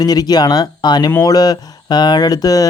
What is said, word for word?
ാണ് അനുമോള് അടുത്ത്